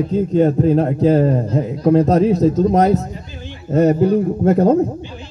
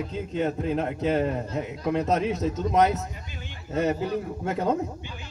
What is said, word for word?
Aqui, que é, treina, que é comentarista e tudo mais. É bilíngue, como é que é o nome?